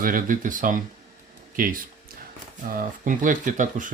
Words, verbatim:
зарядити сам кейс. В комплекті також